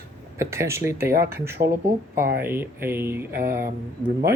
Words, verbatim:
Potentially they are controllable by a um, remote.